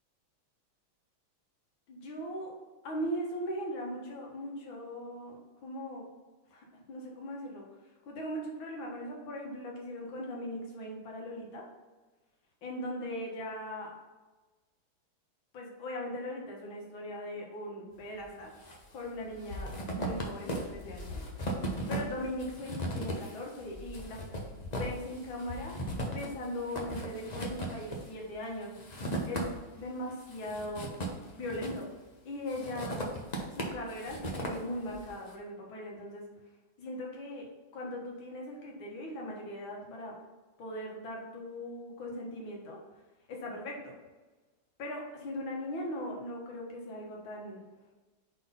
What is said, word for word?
Yo, a mí eso me genera mucho, mucho, como, no sé cómo decirlo, como tengo mucho problema con eso, por ejemplo, lo que hicieron con Dominic Swain para Lolita, en donde ella, pues obviamente Lolita es una historia de un pederasta por una niña muy joven especial, pero Dominic Swain tiene catorce y la ves en cámara besando a un bebé de cuarenta y siete años, es demasiado violento y ella, su carrera es muy marcada por ese papel, entonces siento que cuando tú tienes el criterio y la mayoría de edad para poder dar tu consentimiento, está perfecto, pero siendo una niña no, no creo que sea algo tan,